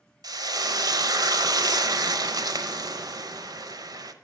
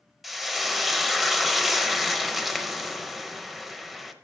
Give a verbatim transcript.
(no speech)